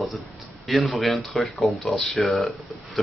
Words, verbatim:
dat het één voor één terugkomt als je de